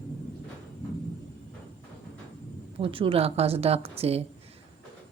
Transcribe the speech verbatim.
প্রচুর আকাশ ডাকছে।